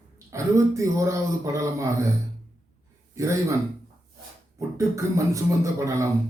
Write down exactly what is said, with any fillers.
அறுபத்தி ஓராவது படலமாக இறைவன் புட்டுக்கு மண் சுமந்த படலம்.